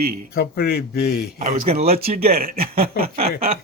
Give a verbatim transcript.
B. Company B. I was going to let you get it. Okay.